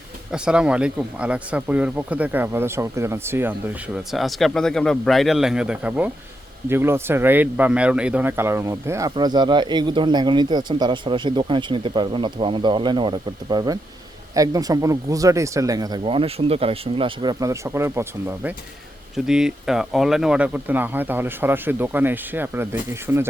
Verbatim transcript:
আসসালামু আলাইকুম, আলাক্সা পরিবারের পক্ষ থেকে আপনাদের সকলকে জানাচ্ছি আন্তরিক শুভেচ্ছা। আজকে আপনাদেরকে আমরা ব্রাইডাল লেহেঙ্গা দেখাবো, যেগুলো হচ্ছে রেড বা ম্যারুন এই ধরনের কালারের মধ্যে। আপনারা যারা এই ধরনের লেহেঙ্গা নিতে যাচ্ছেন তারা সরাসরি দোকানে এসে নিতে পারবেন অথবা আমাদের অনলাইনে অর্ডার করতে পারবেন। একদম সম্পূর্ণ গুজরাটি স্টাইল লেহেঙ্গা থাকবে, অনেক সুন্দর কালেকশনগুলো, আশা করি আপনাদের সকলের পছন্দ হবে। যদি অনলাইনে অর্ডার করতে না হয় তাহলে সরাসরি দোকানে এসে আপনারা দেখে শুনে